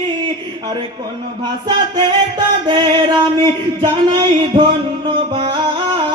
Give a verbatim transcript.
আরে কোন ভাষাতে তাদের আমি জানাই ধন্যবাদ।